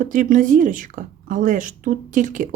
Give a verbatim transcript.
потрібна зірочка, але ж тут тільки